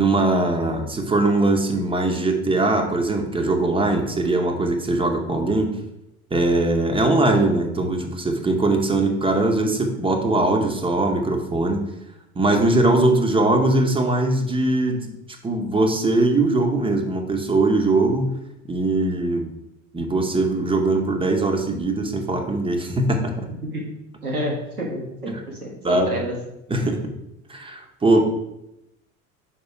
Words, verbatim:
Numa, se for num lance mais G T A, por exemplo, que é jogo online, que seria uma coisa que você joga com alguém, é, é online, né? Então, do tipo, você fica em conexão ali com o cara, às vezes você bota o áudio só, o microfone. Mas, no geral, os outros jogos, eles são mais de, tipo, você e o jogo mesmo. Uma pessoa e o jogo, e, e você jogando por dez horas seguidas sem falar com ninguém. É, cem por cento, sem Tá? trevas. Pô,